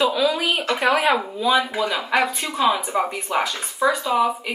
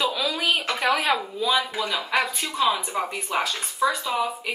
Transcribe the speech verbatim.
The only, okay, I only have one, well no, I have two cons about these lashes. First off,